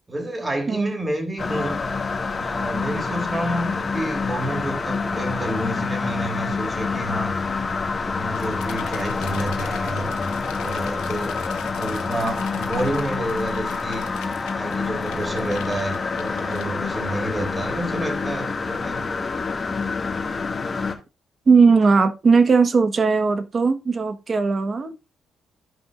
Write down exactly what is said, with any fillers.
वैसे आईटी में हुँ। मैं भी हूँ अ, मैं भी सोच रहा हूँ कि गवर्नमेंट जॉब का प्रिपेयर कर लूँ इसलिए मैंने मैं सोचा कि हाँ, गवर्नमेंट जॉब भी ट्राई कर लेते हैं अगर हो जाए तो और इतना बोरिंग नहीं लगेगा जैसे कि आईटी जॉब में प्रेशर रहता है, गवर्नमेंट जॉब में प्रेशर नहीं रहता है, वैसे रहता है तो मैं हुँ, आपने क्या सोचा है और तो जॉब के अलावा?